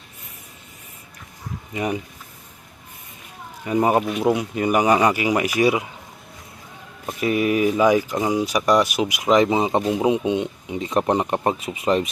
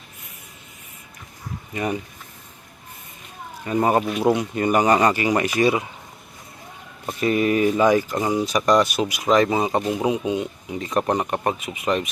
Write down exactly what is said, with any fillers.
Yan. Yan mga kabumrom, yun lang ang aking ma-share. Paki-like, ang saka subscribe mga kabumrom kung hindi ka pa nakapag-subscribe.